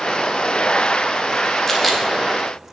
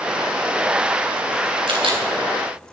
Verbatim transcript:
(no speech)